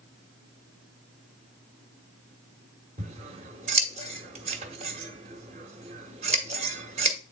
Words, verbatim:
(no speech)